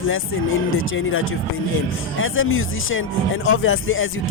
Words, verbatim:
lesson in the journey that you've been in as a musician, and obviously as you